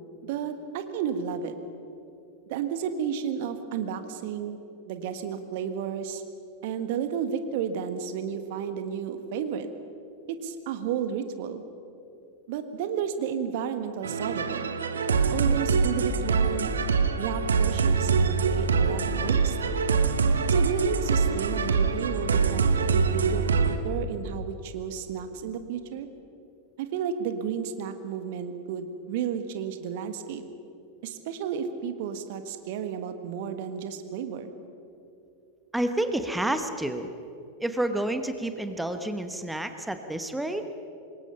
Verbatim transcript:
But I kind of love it. The anticipation of unboxing, the guessing of flavors, and the little victory dance when you find a new favorite. It's a whole ritual. But then there's the environmental side of it. All those individual wrap portions can create a lot of waste. So do you think sustainability will become a bigger factor in how we choose snacks in the future? I feel like the green snack movement could really change the landscape, especially if people start caring about more than just flavor. I think it has to. If we're going to keep indulging in snacks at this rate,